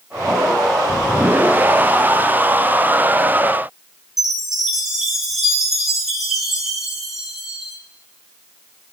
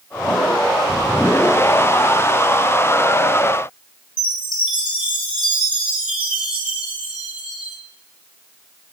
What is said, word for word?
(no speech)